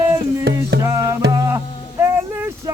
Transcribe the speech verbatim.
Elishama, Elishama.